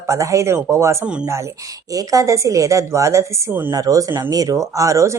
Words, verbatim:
పదహైదు ఉపవాసం ఉండాలి. ఏకాదశి లేదా ద్వాదశి ఉన్న రోజున మీరు ఆ రోజు